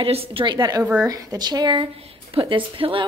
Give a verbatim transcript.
I just draped that over the chair, put this pillow